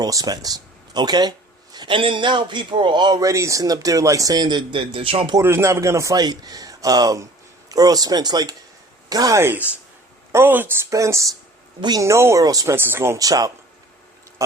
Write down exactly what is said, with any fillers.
Spence. Okay? And then now people are already sitting up there like saying that, that, that Shawn Porter is never going to fight um, Errol Spence. Like, guys, Errol Spence, we know Errol Spence is going to chop